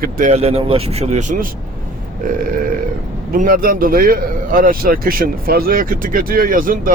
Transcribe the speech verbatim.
değerlerine ulaşmış oluyorsunuz. Bunlardan dolayı araçlar kışın fazla yakıt tüketiyor, yazın daha